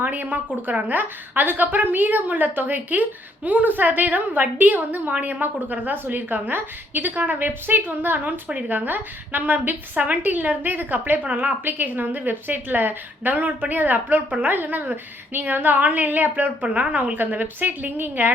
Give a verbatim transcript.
மானியமாக கொடுக்குறாங்க. அதுக்கப்புறம் மீதமுள்ள தொகைக்கு மூணு சதவீதம் வட்டியை வந்து மானியமாக கொடுக்குறதா சொல்லியிருக்காங்க. இதுக்கான வெப்சைட் வந்து அனௌன்ஸ் பண்ணியிருக்காங்க. நம்ம பிப் செவன்டீன்லேருந்தே இதுக்கு அப்ளை பண்ணலாம். அப்ளிகேஷனை வந்து வெப்சைட்டில் டவுன்லோட் பண்ணி அதை அப்லோட் பண்ணலாம், இல்லைன்னா நீங்கள் வந்து ஆன்லைன்லேயே அப்லோட் பண்ணலாம். நான் உங்களுக்கு அந்த வெப்சைட் லிங்க் இங்கே